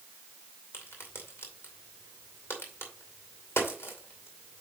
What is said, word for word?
(no speech)